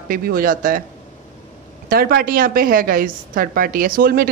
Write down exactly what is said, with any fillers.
पे भी हो जाता है। थर्ड पार्टी यहाँ पे है गाइज, थर्ड पार्टी है, सोलमेट